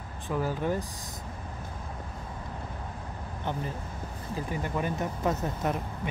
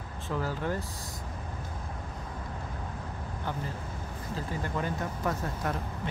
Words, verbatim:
Sobre al revés, apnea del treinta cuarenta pasa a estar